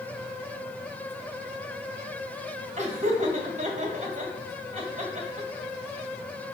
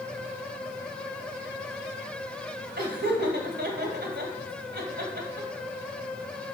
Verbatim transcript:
(no speech)